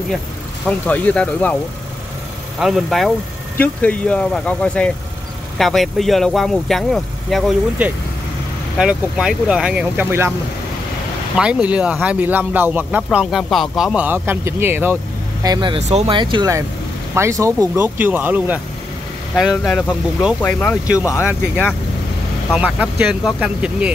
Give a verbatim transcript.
nha. Phong thủy người ta đổi màu đó, mình báo trước khi bà con coi xe. Cà vẹt bây giờ là qua màu trắng rồi nha cô chú anh chị. Đây là cục máy của đời hai nghìn không trăm mười lăm. Máy hai mười lăm đầu mặt nắp ron cam cò có mở, canh chỉnh nhẹ thôi. Em này là số máy chưa làm, máy số buồng đốt chưa mở luôn nè. Đây, đây là phần buồng đốt của em, nó là chưa mở anh chị nha. Còn mặt nắp trên có canh chỉnh nhẹ.